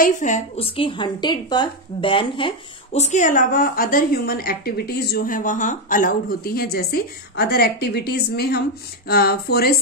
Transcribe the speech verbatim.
Life है उसकी hunted पर बैन है। उसके अलावा अदर ह्यूमन एक्टिविटीज जो है वहां अलाउड होती हैं, जैसे अदर एक्टिविटीज में हम फॉरेस्ट